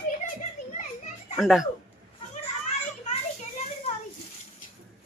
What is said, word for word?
ഉണ്ടാ